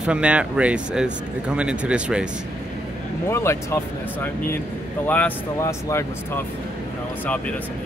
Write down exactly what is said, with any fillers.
from that race as coming into this race? More like toughness. I mean, the last the last leg was tough. You know, Sal beat us in